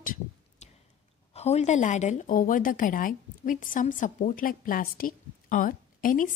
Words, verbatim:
Hold the ladle over the kadai with some support like plastic or any